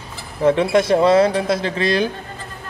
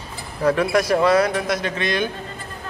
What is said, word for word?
Uh, don't touch that one. Don't touch the grill.